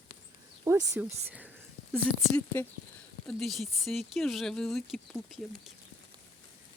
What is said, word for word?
ось-ось зацвіте. Подивіться, які вже великі пуп'янки.